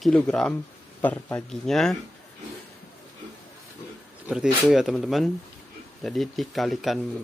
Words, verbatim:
kilogram per paginya. Seperti itu ya teman-teman. Jadi dikalikan